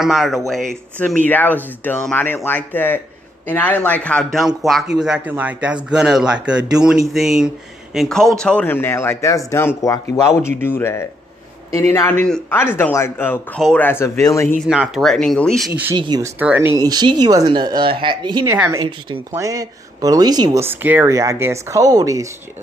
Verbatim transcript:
I'm out of the way. To me, that was just dumb. I didn't like that. And I didn't like how dumb Kawaki was acting like that's gonna like uh, do anything. And Cole told him that, like, that's dumb, Kawaki. Why would you do that? And then I didn't, I just don't like uh, Cole as a villain. He's not threatening. At least Ishiki was threatening. Ishiki wasn't a, uh, ha he didn't have an interesting plan, but at least he was scary, I guess. Cole is just